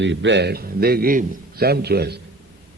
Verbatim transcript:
bread, they give sumptuous